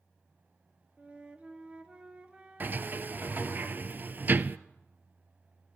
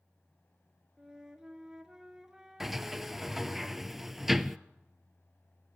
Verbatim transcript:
(no speech)